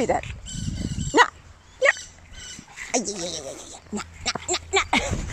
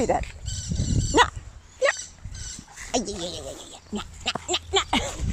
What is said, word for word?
do that. No, no.